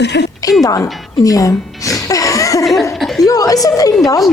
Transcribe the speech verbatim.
En dan, nee. Ja, is dit en dan?